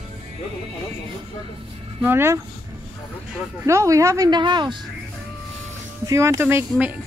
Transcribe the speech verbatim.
No, no, we have in the house. If you want to make, make